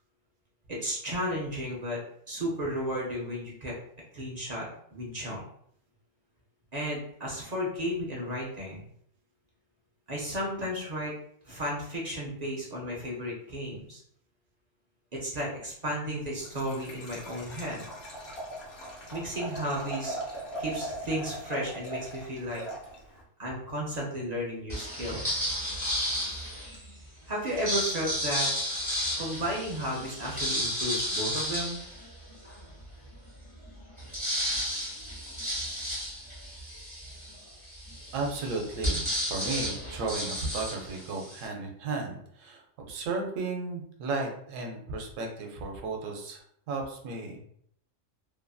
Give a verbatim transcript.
It's challenging but super rewarding when you get a clean shot with jump. And as for gaming and writing, I sometimes write fan fiction based on my favorite games. It's like expanding the story in my own head. Mixing hobbies keeps things fresh and makes me feel like I'm constantly learning new skills. Have you ever felt that combining hobbies actually improves both of them? Absolutely. For me, drawing and photography go hand in hand. Observing light and perspective for photos helps me